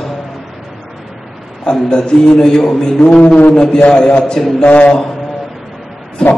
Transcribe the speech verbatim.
الذين يؤمنون بآيات الله